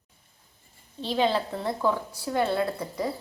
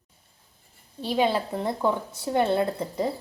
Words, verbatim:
ഈ വെള്ളത്തിൽ നിന്ന് കുറച്ച് വെള്ളം എടുത്തിട്ട്